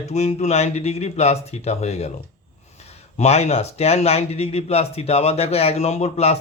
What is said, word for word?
two into ninety degree plus theta হয়ে গেল, minus tan ninety degree plus theta, আবার দেখো এক নম্বর প্লাস